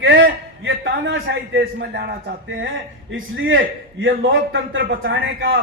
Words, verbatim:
के ये तानाशाही देश में लाना चाहते हैं। इसलिए ये लोकतंत्र बचाने का